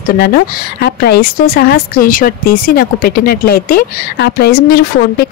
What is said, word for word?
చెప్తున్నాను ఆ ప్రైస్తో సహా స్క్రీన్ షాట్ తీసి నాకు పెట్టినట్లయితే ఆ ప్రైస్ మీరు ఫోన్పే